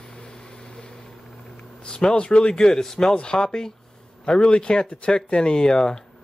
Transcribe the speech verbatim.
It smells really good. It smells hoppy. I really can't detect any uh,